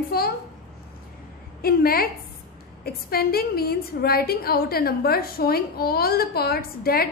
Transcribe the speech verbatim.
form. In maths, expanding means writing out a number showing all the parts that